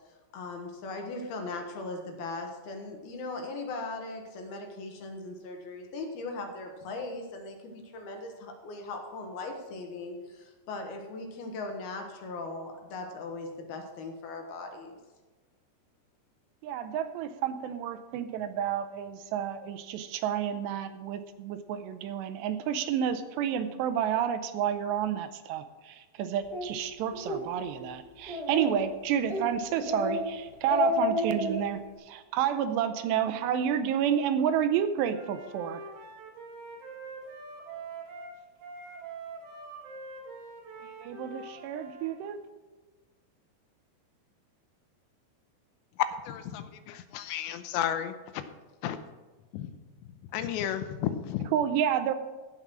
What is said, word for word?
Um, so I do feel natural is the best. And, you know, antibiotics and medications and surgeries, they do have their place and they can be tremendously helpful and life-saving. But if we can go natural, that's always the best thing for our bodies. Yeah, definitely something worth thinking about is uh, is just trying that with with what you're doing and pushing those pre and probiotics while you're on that stuff, because it just strips our body of that. Anyway, Judith, I'm so sorry, got off on a tangent there. I would love to know how you're doing and what are you grateful for? Are you able to share, Judith? There was somebody before me. I'm sorry. I'm here. Cool. Yeah, there,